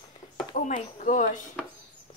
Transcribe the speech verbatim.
Oh my gosh.